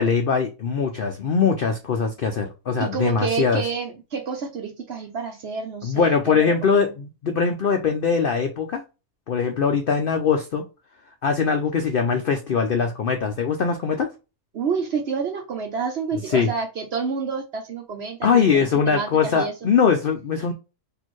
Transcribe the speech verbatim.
Leiva hay muchas, muchas cosas que hacer, o sea, ¿Y como qué, demasiadas. qué, qué cosas turísticas hay para hacer? No sé, Bueno, por cuéntame. ejemplo, de- de- por ejemplo, depende de la época. Por ejemplo, ahorita en agosto hacen algo que se llama el Festival de las Cometas. ¿Te gustan las cometas? Uy, el Festival de las Cometas hacen festi- o Sí. sea, que todo el mundo está haciendo cometas, Ay, es diferentes una temáticas y cosa, eso. no, es, un- es un